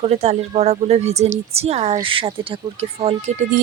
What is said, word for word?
করে তালের বড়াগুলো ভেজে নিচ্ছি আর সাথে ঠাকুরকে ফল কেটে দিয়ে